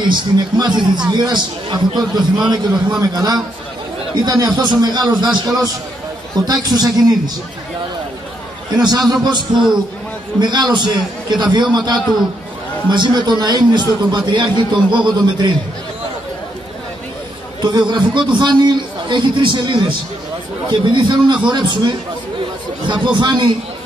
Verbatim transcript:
Στην εκμάθηση της λύρας, από τότε το θυμάμαι και το θυμάμαι καλά, ήταν αυτός ο μεγάλος δάσκαλος, ο Τάκης ο Σακινίδης. Ένας άνθρωπος που μεγάλωσε και τα βιώματά του μαζί με τον αείμνηστο, τον Πατριάρχη, τον Γόγο τον Μετρίδη. Το βιογραφικό του Φάνη έχει τρεις σελίδες και επειδή θέλουν να χορέψουμε, θα πω Φάνη